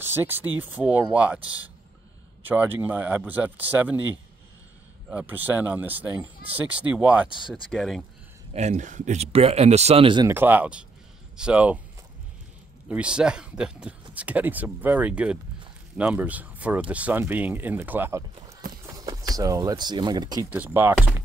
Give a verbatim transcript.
sixty-four watts. Charging my, I was at seventy percent on this thing. sixty watts it's getting, and it's bare, and the sun is in the clouds. So the reset, it's getting some very good numbers for the sun being in the cloud. So let's see, am I going to keep this box?